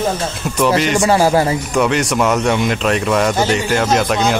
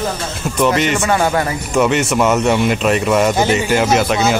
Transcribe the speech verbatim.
तो अभी बनाना पैना। तो अभी इस्तेमाल हमने ट्राई करवाया, तो देखते हैं अभी आता कि नहीं आता।